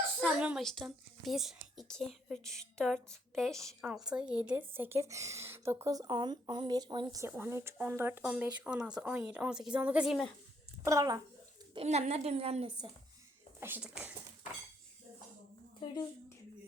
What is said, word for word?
Tamam baştan. bir, iki, üç, dört, beş, altı, yedi, sekiz, dokuz, on, on bir, on iki, on üç, on dört, on beş, on altı, on yedi, on sekiz, on dokuz, yirmi. Bravo. Bilmem ne bilmem nesi. Başladık.